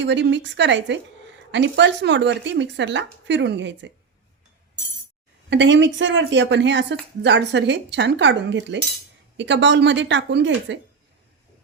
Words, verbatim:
वरी mix करायचे आणि pulse मोडवरती मिक्सरला फिरून घ्यायचे। आता हे मिक्सरवरती आपण हे असंच जाडसर हे छान काढून घेतले, एका बाउलमध्ये टाकून घ्यायचे।